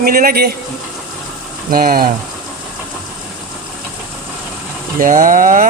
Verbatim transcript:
Milih lagi. Nah. Ya.